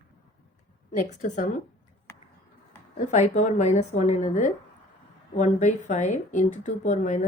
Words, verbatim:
Next sum, five power minus one என்னது one by five into two power minus